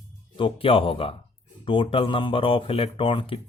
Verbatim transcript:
तो क्या होगा, टोटल नंबर ऑफ इलेक्ट्रॉन कितना